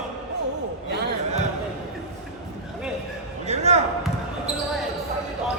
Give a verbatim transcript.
Yan. Okay. Game na.